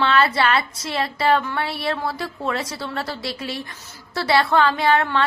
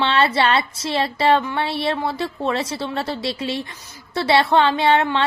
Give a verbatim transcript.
মা যাচ্ছে একটা মানে ইয়ের মধ্যে করেছে, তোমরা তো দেখলেই। তো দেখো আমি আর মা